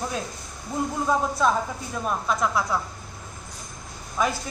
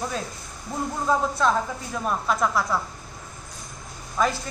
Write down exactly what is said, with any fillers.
Oke, bulbul gabut sa hakati jama kaca-kaca. Ice cream